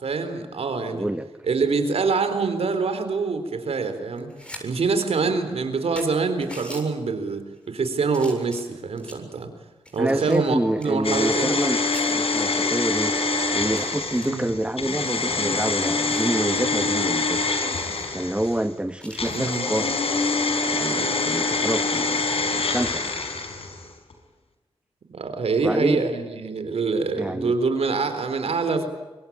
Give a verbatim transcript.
فاهم، اه يعني بقول لك. اللي بيتقال عنهم ده لوحده كفايه، فاهم ان في ناس كمان من بتوع زمان بيقارنوهم بال... بكريستيانو وميسي، فاهم، فانت هو انا متخيل هم شايف ان واصلين ان لمرحله المقارنه ايه. مش منطقيه ليه؟ لان تحسهم دول كانوا بيلعبوا لعبه ودول كانوا بيلعبوا لعبه، دي مميزاتها ودي مميزاتها. فاللي هو انت مش مش محتاج تقارن، يعني انت خلاص استمتع. هي دي حقيقه وبعدين يعني، ال- دول يعني دول من أع- من اعلى